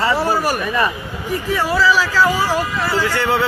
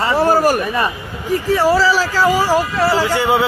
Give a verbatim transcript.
আমার বলে না কি কি ওর এলাকা ও